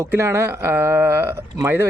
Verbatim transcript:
ിലാണ് മൈദ